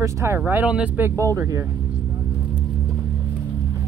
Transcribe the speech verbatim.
First tire right on this big boulder here.